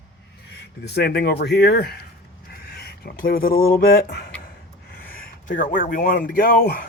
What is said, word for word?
Do the same thing over here. Gonna play with it a little bit. Figure out where we want them to go.